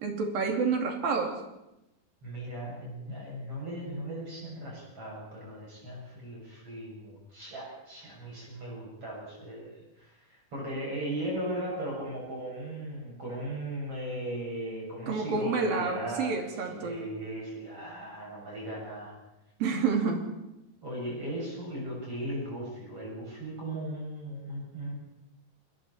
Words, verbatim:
¿En tu país venden raspados? Mira, eh, no le, no le decían raspado, pero lo decían frío, frío, y muchacha, a mí sí me gustaba ese, porque el hielo era, pero como con un, con un, eh, con un Como con un sirope que melado. Sí, da, exacto. eh, eso, y, ah, no me diga nada. Oye, eso y lo que es el gofio, el gofio es como un, un- un-